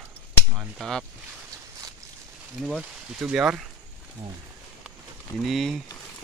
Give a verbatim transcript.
Mantap. Ini bos, itu biar. Oh. Ini